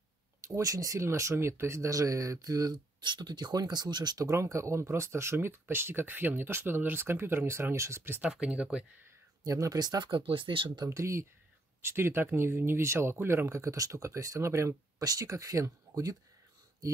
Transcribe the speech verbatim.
очень сильно шумит. То есть даже ты что-то тихонько слушаешь, что громко, он просто шумит почти как фен. Не то, что там даже с компьютером не сравнишь, с приставкой никакой. Ни одна приставка PlayStation там три четыре так не, не вещала кулером, как эта штука. То есть она прям почти как фен гудит.